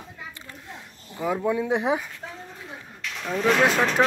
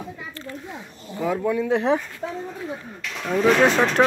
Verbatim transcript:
घर बनिँदैछ हाम्रो चाहिँ सट्ट